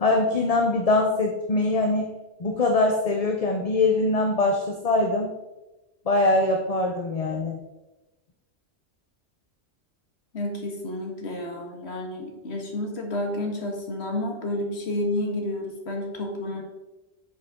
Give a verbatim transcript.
Halbuki inan bir dans etmeyi hani bu kadar seviyorken bir yerinden başlasaydım bayağı yapardım yani. Ya kesinlikle ya. Yani yaşımız da daha genç aslında ama böyle bir şeye niye giriyoruz? Bence toplumun.